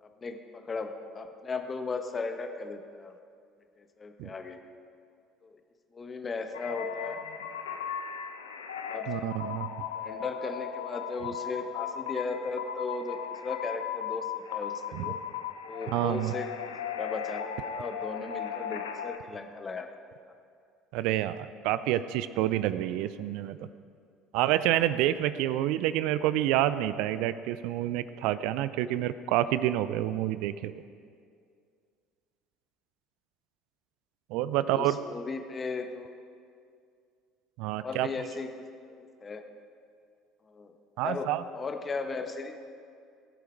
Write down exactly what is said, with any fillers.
अपने पकड़ अपने आप को बहुत सरेंडर कर देता है विटनेसर के आगे। तो इस मूवी में ऐसा होता है अब जब हाँ। सरेंडर करने के बाद जब उसे फांसी दिया जाता है तो जो तीसरा कैरेक्टर दोस्त होता है उसका जो वो वो हाँ। उसे किसी तरह बचा लेता है और दोनों मिलकर ब्रिटिशर की लंका लगा देते हैं। अरे यार काफी अच्छी स्टोरी लग रही है ये सुनने में तो। हाँ वैसे मैंने देख रखी है मूवी, लेकिन मेरे को अभी याद नहीं था एग्जैक्टली उस मूवी में था क्या ना, क्योंकि मेरे को काफी दिन हो गए वो मूवी देखे हुए। और तो बताओ उस और। मूवी पे तो हाँ और क्या भी पूछ। ऐसी कुछ है। हाँ, हाँ खैर साउथ। और क्या वेब सीरीज